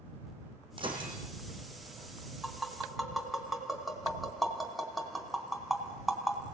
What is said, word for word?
(no speech)